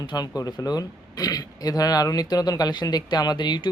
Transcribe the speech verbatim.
Confirm করে ফেলুন। এ ধরনের আরও নিত্য নতুন কালেকশন দেখতে আমাদের ইউটিউব